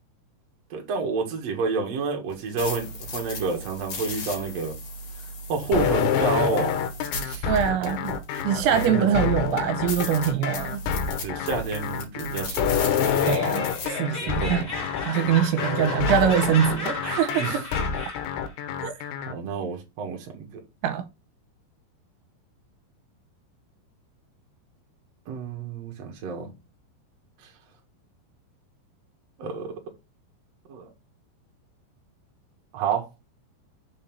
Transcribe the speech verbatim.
对，但我我自己会用，因为我骑车会会那个常常会遇到那个哦护臀膏哦。对啊，你夏天不太有用吧？几乎都冬天用啊。对，夏天比较少。对，试试看，我就给你写个叫不要再卫生纸。好，那我帮我想一个。好。嗯，我想一下哦。呃，好。